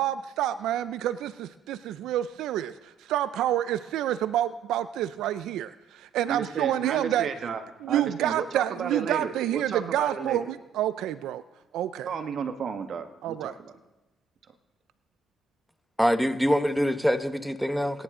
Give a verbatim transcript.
Bob, stop, man, because this is this is real serious. Star Power is serious about, about this right here. And I'm showing him that you got that you got to hear the gospel. Okay, bro. Okay. Call me on the phone, dog. All right. All right. Do, do you want me to do the Chat G P T thing now?